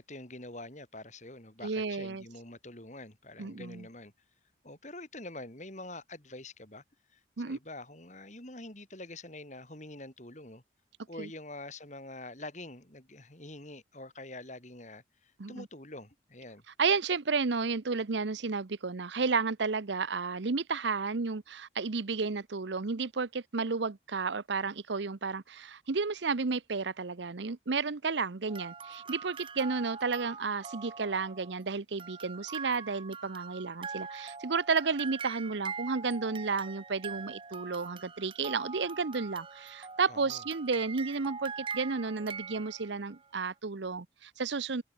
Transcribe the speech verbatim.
Ito yung ginawa niya para sa'yo 'no, bakit siya hindi Yes. mo matulungan, parang gano'n Mm. naman. Oh, pero ito naman, may mga advice ka ba sa Mm. iba kung, ah, yung mga hindi talaga sanay na humingi ng tulong 'no, or Okey. yung, ah, sa mga laging naghihingi or kaya laging, ah, Mm. tumutulong, ayan. Ayan siyempre 'no, yung tulad nga nung sinabi ko na kailangan talaga, ah, limitahan yung, ah, ibibigay na tulong. Hindi porket maluwag ka or parang ikaw yung parang hindi naman sinabing may pera talaga 'no, yung meron ka lang ganyan. Hindi porket gano'n 'no, talagang, ah, sige ka lang ganyan dahil kaibigan mo sila, dahil may pangangailangan sila. Siguro talagang limitahan mo lang kung hanggang do'n lang yung puwede mong maitulong, hanggang three K lang, o 'di hanggang do'n lang. Tapos Oo. yun din, hindi naman porket gano'n 'no, na nabigyan mo sila ng, ah, tulong, sa susunod